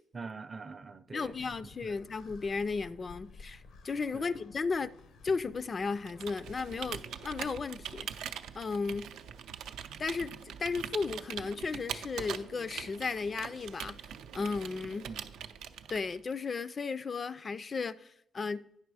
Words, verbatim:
啊啊啊啊，没有必对，要去在乎别人的眼光。就是如果你真的就是不想要孩子，那没有那没有问题。嗯，但是但是父母可能确实是一个实在的压力吧。嗯，对，就是所以说还是呃